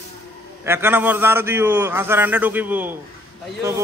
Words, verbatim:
একানা বর্জার দিও হাজার হান্ড্রেড উকিব